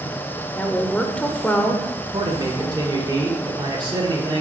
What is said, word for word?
Now we'll work till twelve. Accordingly, continue D. If I have said anything